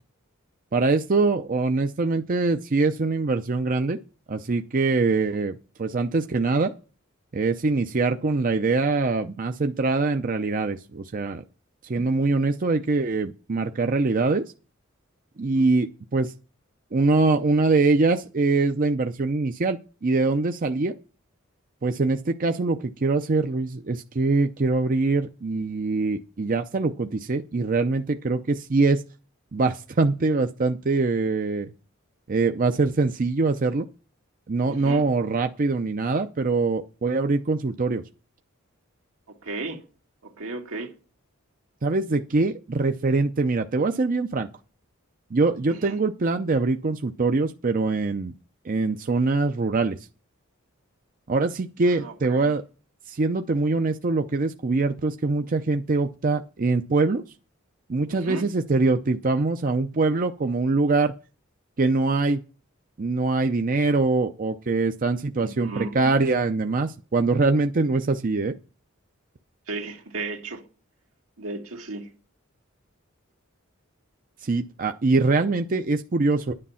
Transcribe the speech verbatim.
Para esto, honestamente, sí es una inversión grande, así que, pues antes que nada, es iniciar con la idea más centrada en realidades. O sea, siendo muy honesto, hay que marcar realidades y pues uno- una de ellas es la inversión inicial. ¿Y de dónde salía? Pues en este caso lo que quiero hacer, Luis, es que quiero abrir y, y ya hasta lo coticé y realmente creo que sí es bastante, bastante, eh, eh, va a ser sencillo hacerlo. No, Ujú. no rápido ni nada, pero voy a abrir consultorios. Ok, ok, ok. ¿Sabes de qué? Referente, mira, te voy a ser bien franco. Yo, yo Ujú. tengo el plan de abrir consultorios, pero en, en zonas rurales. Ahora sí Ah, que te ok. voy a, siéndote muy honesto, lo que he descubierto es que mucha gente opta en pueblos. Muchas Ujú. veces estereotipamos a un pueblo como un lugar que no hay, no hay dinero o que está en situación Ujú. precaria y demás, cuando realmente no es así, ¿eh? Sí, de hecho, de hecho sí. Sí, ah, y realmente es curioso.